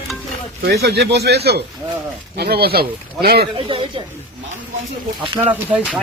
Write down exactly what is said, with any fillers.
তো এসো, যে বসবে এসো, আমরা বসাবো। আপনারা কোথায়